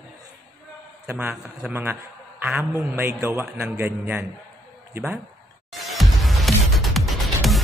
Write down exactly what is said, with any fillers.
sa mga, sa mga among may gawa ng ganyan. Di ba?